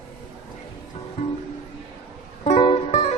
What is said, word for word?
(no speech)